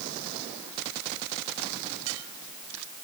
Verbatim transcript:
(no speech)